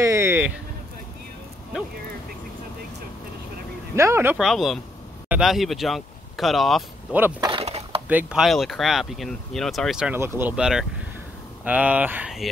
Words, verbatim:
Hey. Nope. No, no problem. That heap of junk cut off. What a big pile of crap. You can, you know, it's already starting to look a little better. Uh, yeah.